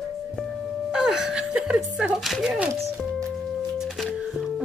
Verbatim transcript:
Oh, that is so cute.